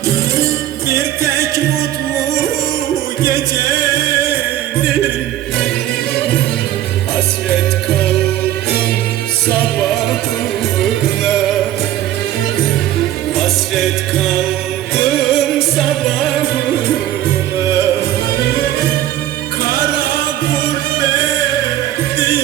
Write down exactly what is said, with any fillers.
Bir tek mutlu gecenin hasret kaldım sabahına, hasret kaldım sabahına.